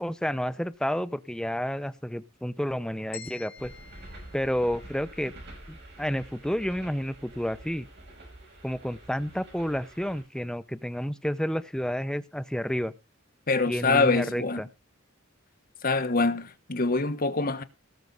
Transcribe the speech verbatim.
o sea, no acertado porque ya hasta cierto punto la humanidad llega, pues, pero creo que en el futuro, yo me imagino el futuro así, como con tanta población que no, que tengamos que hacer las ciudades es hacia arriba Pero y en línea sabes, Juan, recta. sabes, Juan, yo voy un poco más allá.